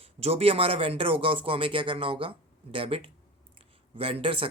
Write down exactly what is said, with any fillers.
जो भी हमारा वेंडर होगा उसको हमें क्या करना होगा, डेबिट वेंडर्स